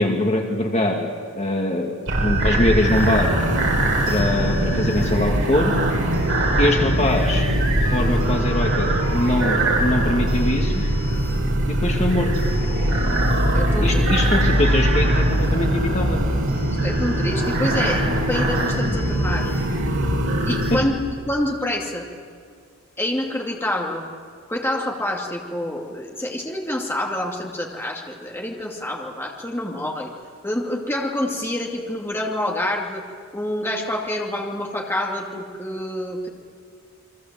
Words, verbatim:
agregar uh, as miúdas num bar para, para fazerem sei lá o que for. Este rapaz, de forma quase heroica, não, não permitiu isso e depois foi morto. Isto, isto são situações que é completamente evitável. É tão triste. E depois é, ainda nos estamos a tornar. E quando, quando depressa, é inacreditável. Coitado do rapaz, tipo, isto era impensável há uns tempos atrás, quer dizer, era impensável, pá, as pessoas não morrem. O pior que acontecia era, tipo, no verão, no Algarve, um gajo qualquer levava uma facada porque